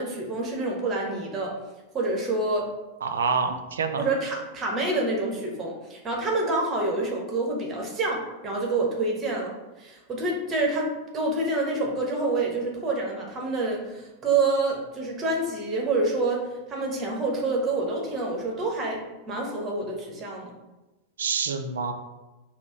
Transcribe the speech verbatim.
曲风是那种布兰妮的，或者说啊，天哪，或者塔塔妹的那种曲风，然后他们刚好有一首歌会比较像，然后就给我推荐了。我推就是他给我推荐了那首歌之后，我也就是拓展了把他们的歌就是专辑或者说他们前后出的歌我都听了，我说都还蛮符合我的取向的。是吗？